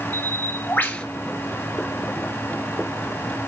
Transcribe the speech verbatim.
(no speech)